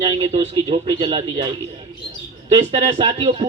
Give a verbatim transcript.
जाएंगे तो उसकी झोपड़ी जला दी जाएगी। तो इस तरह साथियों